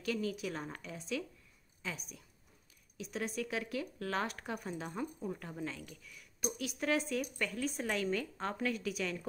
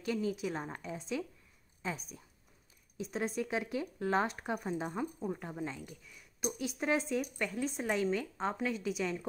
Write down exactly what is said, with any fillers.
के नीचे लाना, ऐसे ऐसे, इस तरह से करके लास्ट का फंदा हम उल्टा बनाएंगे। तो इस तरह से पहली सिलाई में आपने इस डिजाइन को